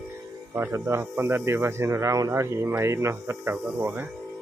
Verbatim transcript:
પાછો દસ પંદર દિવસ પછી રાઉન્ડ આવી એમાં ઈનો છંટકાવ કરવો છે।